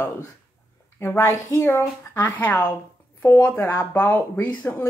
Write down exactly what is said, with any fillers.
And right here, I have four that I bought recently.